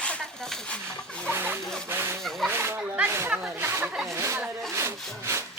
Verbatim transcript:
फटाके